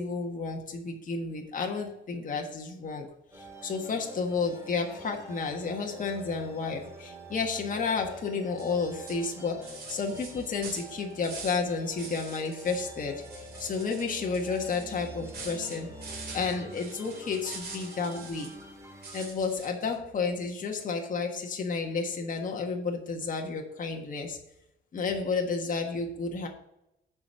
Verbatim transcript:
even wrong to begin with. I don't think that is wrong. So first of all, they are partners, they're husbands and wife. Yeah, she might not have told him all of this, but some people tend to keep their plans until they are manifested. So maybe she was just that type of person, and it's okay to be that way. And but at that point, it's just like life teaching a lesson that not everybody deserve your kindness, not everybody deserve your good heart,